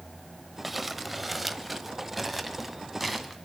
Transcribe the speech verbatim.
(no speech)